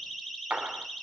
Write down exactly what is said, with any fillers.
(no speech)